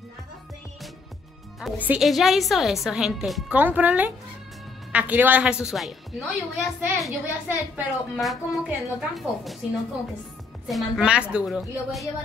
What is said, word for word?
Si ella hizo eso, gente, cómprenle. Aquí le voy a dejar su usuario. No, yo voy a hacer, yo voy a hacer, pero más como que no tan poco, sino como que se mantenga. Más duro. Y lo voy a llevar